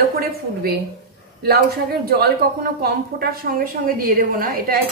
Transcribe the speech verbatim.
করে ফুটবে। লাউ শাকের জল কখনো কম ফোটার সঙ্গে সঙ্গে দিয়ে দেবো না, এটা